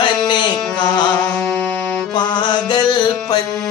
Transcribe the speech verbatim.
अनेका पागलपन